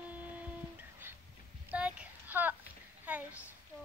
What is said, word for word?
Like hot house.